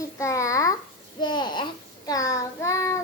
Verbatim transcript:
거야. 네, 아까가